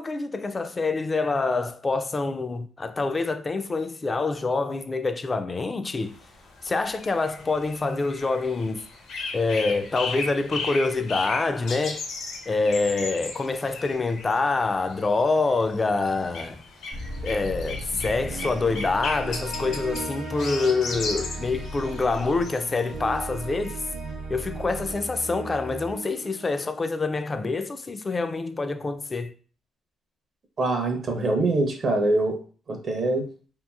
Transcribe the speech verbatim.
acredita que essas séries elas possam ah, talvez até influenciar os jovens negativamente? Você acha que elas podem fazer os jovens, é, talvez ali por curiosidade, né? é, começar a experimentar droga, é, sexo adoidado, essas coisas assim, por meio que por um glamour que a série passa às vezes? Eu fico com essa sensação, cara, mas eu não sei se isso é só coisa da minha cabeça ou se isso realmente pode acontecer. Ah, então, realmente, cara, eu até